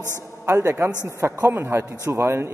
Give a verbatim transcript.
Trotz all der ganzen Verkommenheit, die zuweilen